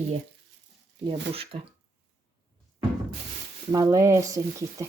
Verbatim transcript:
є хлібушка. Малесенький такий.